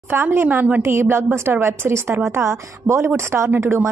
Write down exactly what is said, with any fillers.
family man వంటి block buster web series తర్వాత Bollywood star నటుడు